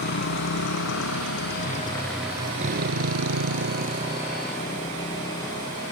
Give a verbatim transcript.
(no speech)